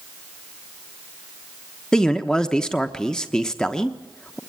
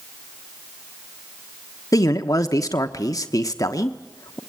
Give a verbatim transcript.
The unit was the star piece, the stele,